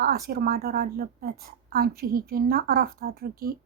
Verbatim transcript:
አሲር ማደር አለበት። አንቺ ሂጂና እረፍት አድርጊ